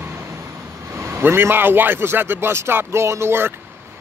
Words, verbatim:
When me and my wife was at the bus stop going to work,